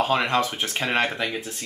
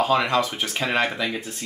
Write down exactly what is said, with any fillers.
a haunted house with just Ken and I, but then get to see